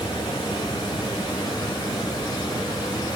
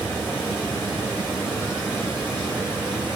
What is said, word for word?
(no speech)